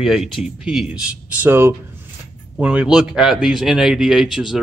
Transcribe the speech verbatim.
A T Ps. So when we look at these N A D Hs that